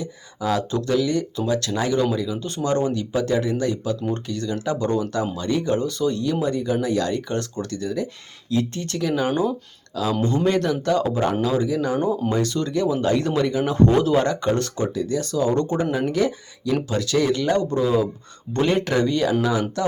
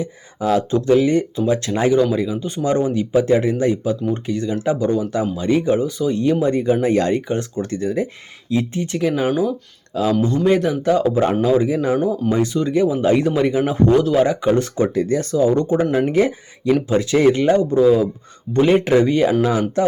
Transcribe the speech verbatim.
ಆ, ತೂಕದಲ್ಲಿ ತುಂಬ ಚೆನ್ನಾಗಿರೋ ಮರಿಗಂತೂ ಸುಮಾರು ಒಂದು ಇಪ್ಪತ್ತೆರಡರಿಂದ ಇಪ್ಪತ್ತ್ಮೂರು ಕೆ ಜಿ ಗಂಟ ಬರುವಂಥ ಮರಿಗಳು. ಸೊ ಈ ಮರಿಗಳನ್ನ ಯಾರಿಗೆ ಕಳಿಸ್ಕೊಡ್ತಿದ್ದೆ ಅಂದರೆ, ಇತ್ತೀಚೆಗೆ ನಾನು ಮುಹಮ್ಮದ್ ಅಂತ ಒಬ್ಬರು ಅಣ್ಣವ್ರಿಗೆ ನಾನು ಮೈಸೂರಿಗೆ ಒಂದು ಐದು ಮರಿಗಳನ್ನ ಹೋದ ವಾರ ಕಳಿಸ್ಕೊಟ್ಟಿದ್ದೆ. ಸೊ ಅವರು ಕೂಡ ನನಗೆ ಏನು ಪರಿಚಯ ಇರಲಿಲ್ಲ, ಒಬ್ಬರು ಬುಲೆಟ್ ರವಿ ಅಣ್ಣ ಅಂತ